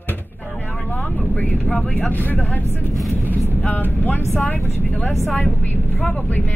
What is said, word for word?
About an hour long. We'll bring you probably up through the Hudson. Um, one side, which would be the left side, will be probably